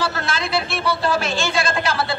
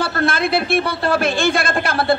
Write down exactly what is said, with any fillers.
মাত্র নারীদেরকেই বলতে হবে এই জায়গা থেকে আমাদের